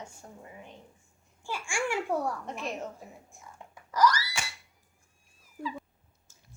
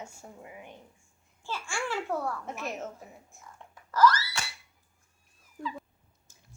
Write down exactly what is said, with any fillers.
some rings. Okay, I'm gonna pull out. Okay, one. Open it.